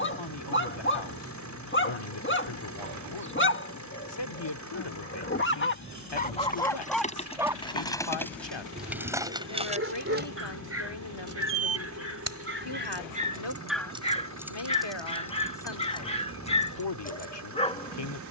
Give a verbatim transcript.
On the owner of the house, learning that the printer wanted order, said he had heard of a vacancy at Mister West's, eighty-five Chatham. There were a great many funds during the numbers of the week. Few hats, no cravats, many fair arms, some tight. For the election came the